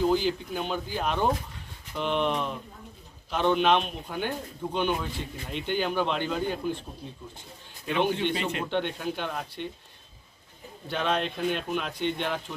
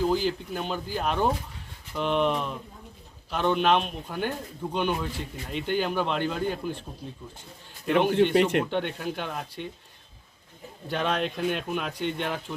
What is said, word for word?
ওই epic number দিয়ে আরও কারোর নাম ওখানে ঢুকানো হয়েছে কিনা, এটাই আমরা বাড়ি বাড়ি এখন স্ক্রুটনি করছি। এবং যেসব ভোটার এখানকার আছে, যারা এখানে এখন আছে, যারা